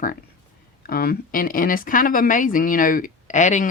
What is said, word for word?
different. Um, and, and it's kind of amazing, you know, adding